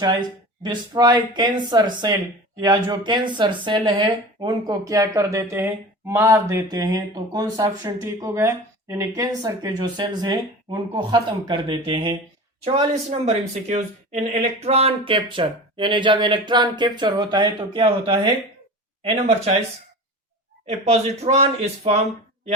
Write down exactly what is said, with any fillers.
Destroy cancer cell, या जो cancer cell है उनको क्या कर देते हैं, मार देते हैं। तो कौन सा ऑप्शन ठीक हो गया, यानी कैंसर के जो सेल्स हैं उनको खत्म कर देते हैं। चौवालीस नंबर एमसीक्यूज, इन इलेक्ट्रॉन कैप्चर, यानी जब इलेक्ट्रॉन कैप्चर होता है तो क्या होता है। ए number choice, A positron is form,